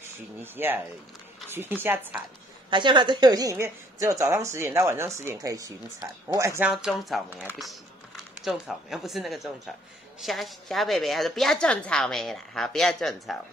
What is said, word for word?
寻一下而已，寻一下蝉。好像他这个游戏里面只有早上十点到晚上十点可以寻蝉，我晚上要种草莓还不行，种草莓，不是那个种草。小小北北他说不要种草莓啦，好，不要种草莓。